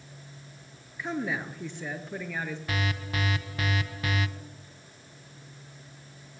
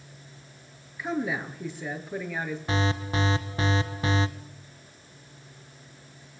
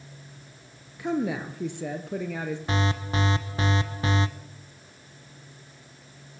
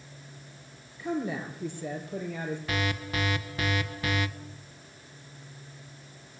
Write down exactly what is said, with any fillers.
"Come now," he said, putting out his